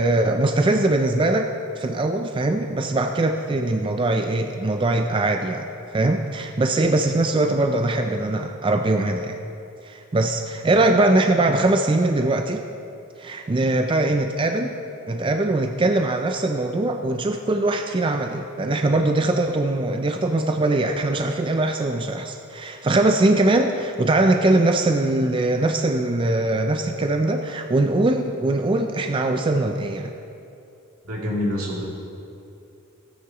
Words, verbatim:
مستفز بالنسبة لك في الأول، فاهم؟ بس بعد كده بتبتدي إن الموضوع ي- إيه الموضوع يبقى عادي يعني، فاهم؟ بس إيه بس في نفس الوقت برضه أنا أحب إن أنا أربيهم هنا يعني. بس إيه رأيك بقى إن إحنا بعد خمس سنين من دلوقتي ن- بتاع إيه نتقابل نتقابل ونتكلم على نفس الموضوع ونشوف كل واحد فينا عمل إيه؟ لأن إحنا برضه دي خطط وم- دي خطط مستقبلية، إحنا مش عارفين إيه اللي هيحصل ومش هيحصل. فخمس سنين كمان وتعالى نتكلم نفس ال نفس ال نفس الكلام ده، ونقول ونقول إحنا وصلنا لإيه يعني. ده جميل يا صديقي.